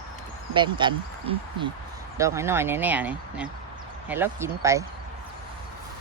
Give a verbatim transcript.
แบ่งกันดอกน้อยๆแน่ๆเนี่ยเนี่ยให้เรากินไป